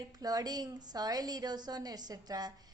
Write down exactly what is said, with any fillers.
flooding, soil erosion, et cetera.